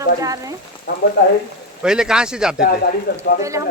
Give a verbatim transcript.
जा रहे हैं। पहले कहाँ से जाते थे? पहले हम